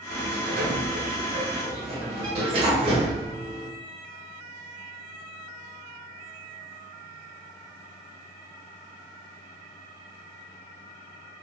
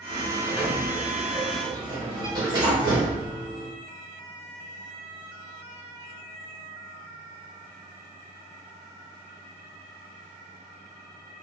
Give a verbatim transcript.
(no speech)